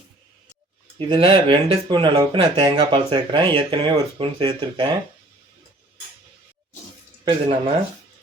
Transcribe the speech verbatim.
இதில் ரெண்டு ஸ்பூன் அளவுக்கு நான் தேங்காய் பால் சேர்க்குறேன். ஏற்கனவே ஒரு ஸ்பூன் சேர்த்துருக்கேன். இப்போ இது நம்ம